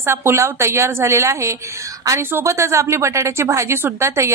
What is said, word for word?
असा पुलाव तयार झालेला आहे आणि सोबतच आपली बटाट्याची भाजी सुद्धा तयार